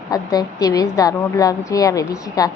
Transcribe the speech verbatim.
আর দেখতে বেশ দারুণ লাগছে আর এদিকে